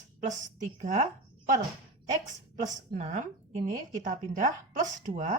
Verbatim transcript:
plus tiga per X plus enam, ini kita pindah plus dua,